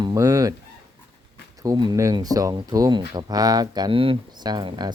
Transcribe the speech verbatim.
มืดทุ่มหนึ่งสองทุ่มก็พากันสร้างอา